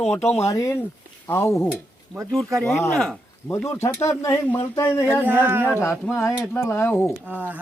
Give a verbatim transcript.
Auto મારીને આવું મજૂર કરી ને મજૂર થતા જ નહીં મળતા નહીં હાથમાં આવે એટલે લાવ્યો હું.